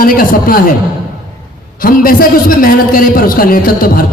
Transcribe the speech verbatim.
आने का सपना है, हम वैसा कि उसमें मेहनत करें पर उसका नेतृत्व भारतीय